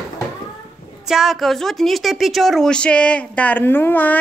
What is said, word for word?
Ți-a căzut niște piciorușe, dar nu ai